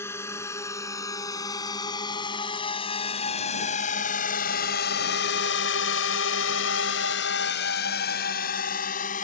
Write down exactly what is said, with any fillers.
(no speech)